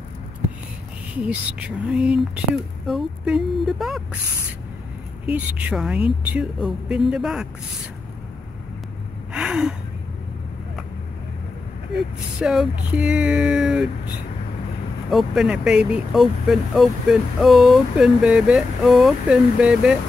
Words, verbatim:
He's trying to open the box. He's trying to open the box. It's so cute. Open it, baby. Open, open, open, baby. Open, baby.